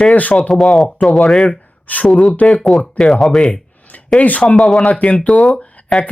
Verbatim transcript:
শেষ অথবা অক্টোবরের শুরুতে করতে হবে। এই সম্ভাবনা কিন্তু